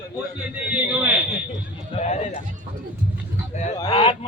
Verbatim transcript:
કોઈ નહીં ગમે